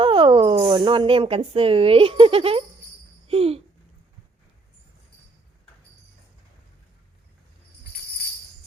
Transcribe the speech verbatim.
โอ้นอนเนมกันเสย